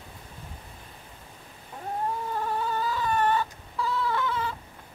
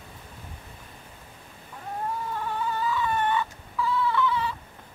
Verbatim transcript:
(no speech)